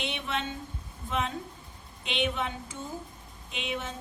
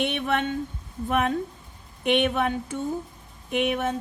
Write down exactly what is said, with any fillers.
A one one, A one two, A one